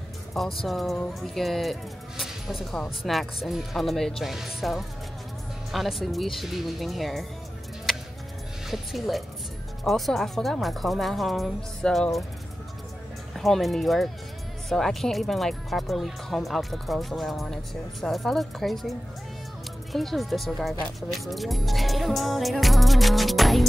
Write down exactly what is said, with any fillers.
Also, we get, what's it called, snacks and unlimited drinks. So honestly, we should be leaving here pretty lit. Also, I forgot my comb at home, so home in New York, so I can't even like properly comb out the curls the way I wanted to. So if I look crazy, please just disregard that for this video.